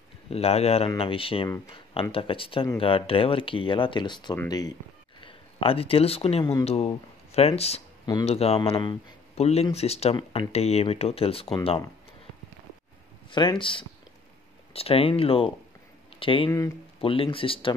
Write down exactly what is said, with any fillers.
లాగారన్న విషయం అంత ఖచ్చితంగా డ్రైవర్కి ఎలా తెలుస్తుంది? అది తెలుసుకునే ముందు ఫ్రెండ్స్, ముందుగా మనం పుల్లింగ్ సిస్టమ్ అంటే ఏమిటో తెలుసుకుందాం. ఫ్రెండ్స్, ట్రైన్లో చైన్ పుల్లింగ్ సిస్టమ్